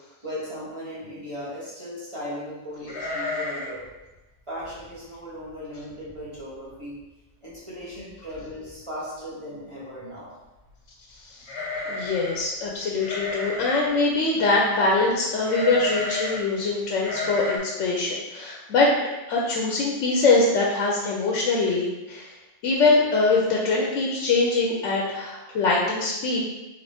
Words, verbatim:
while someone in India is still styling a polyester jewelry. Fashion is no longer limited by geography. Inspiration travels faster than ever now. Yes, absolutely true. And maybe that balance uh, we were reaching using trends for inspiration, but uh, choosing pieces that has emotionally, even uh, if the trend keeps changing at lightning speed.